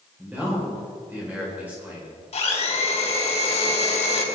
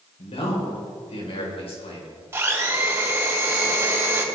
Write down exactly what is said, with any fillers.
No, the American exclaimed.